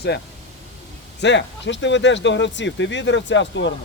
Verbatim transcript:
Все. Все. Що ж ти ведеш до гравців? Ти від гравця в сторону.